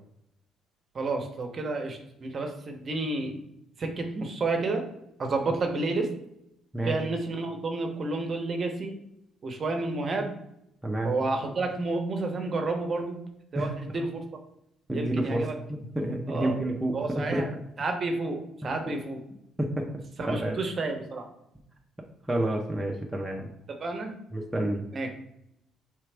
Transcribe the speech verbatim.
خلاص لو كده قشطة، انت بس اديني سكة نص ساعة كده اظبط لك بلاي ليست فيها ماشي. الناس اللي انا قدامي كلهم دول ليجاسي وشوية من مهاب. تمام. وهحط لك مو- موسى سام جربه برضه، اديله فرصة نديله يمكن فرصة. يعجبك. يمكن اه هو يفوق. صحيح ساعات بيفوق ساعات بيفوق، بس انا ما تمام. شفتوش فايق بصراحة. خلاص ماشي تمام. اتفقنا؟ مستني. ماشي.